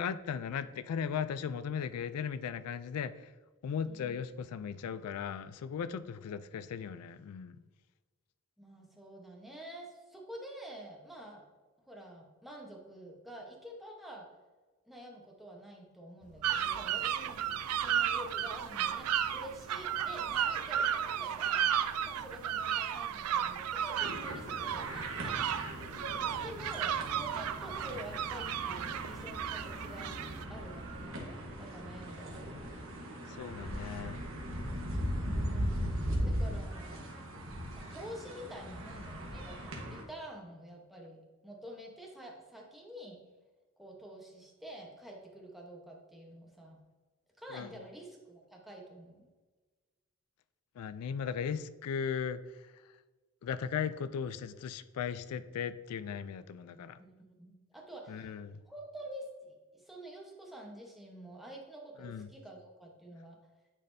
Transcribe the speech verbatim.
あったんだなって、彼は私を求めてくれてるみたいな感じで思っちゃうよしこさんもいちゃうから、そこがちょっと複雑化してるよね。うん。まあそうだね。そこで、まあ、ほら、満足がいけば悩むことはないと思うんだけどさ、私もそんな用途があるのね。嬉しい。で、なんかそれも問題ないんだけど、そうだね。だから投資みたいなリターンをやっぱり求めてさ先にこう投資して帰ってくるかどうかっていうのをさ、かなりだからリスクが高いと思う。まあね、今だからリスクが高いことをしてずっと失敗してってっていう悩みだと思うんだから。うん、あとは、うん、本当にそのよしこさん自身も相手のことを好きかどうかっていうのが